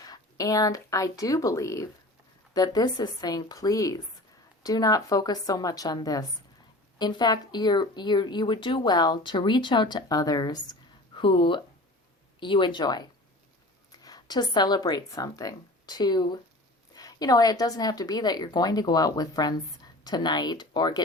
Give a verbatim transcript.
And I do believe that this is saying, please do not focus so much on this. In fact, you're, you're, you would do well to reach out to others who you enjoy, to celebrate something, to, you know, it doesn't have to be that you're going to go out with friends tonight or get